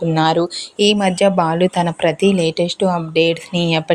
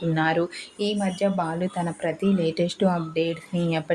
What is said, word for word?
ఉన్నారు. ఈ మధ్య బాలు తన ప్రతి లేటెస్ట్ అప్డేట్స్ని ఎప్పటి